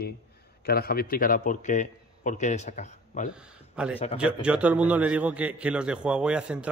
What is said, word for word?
que ahora Javi explicará por qué, por qué esa caja, ¿vale? Vale, esa caja yo, yo a todo el mundo le digo que, que los de Huawei hacen